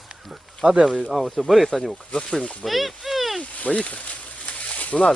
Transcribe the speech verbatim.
А де ви? А, ось, бери, Санюк, за спинку бери. Боїшся? Ну, на.